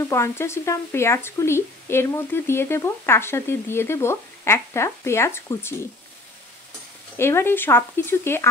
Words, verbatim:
পঞ্চাশ গ্রাম পেঁয়াজ কুলি এর মধ্যে দিয়ে দেব, তার সাথে দিয়ে দেব একটা পেঁয়াজ কুচি। এবার এই সব কিছুকে